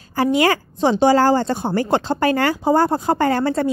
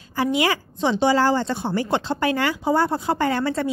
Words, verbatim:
อันเนี้ยส่วนตัวเราอ่ะจะขอไม่กดเข้าไปนะเพราะว่าพอเข้าไปแล้วมันจะมี